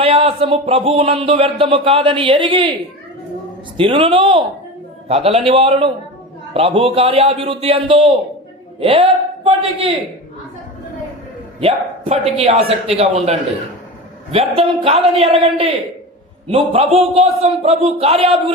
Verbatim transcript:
ప్రయాసము ప్రభువునందు వ్యర్థము కాదని ఎరిగి స్థిరులను కదలని వారును ప్రభు కార్యాభివృద్ధి అందు ఎప్పటికీ ఎప్పటికీ ఆసక్తిగా ఉండండి. వ్యర్థం కాదని ఎరగండి. నువ్వు ప్రభు కోసం ప్రభు కార్యాభివృద్ధి